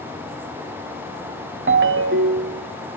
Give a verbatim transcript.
(no speech)